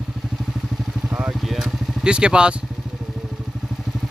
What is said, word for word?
आ गया। किसके पास?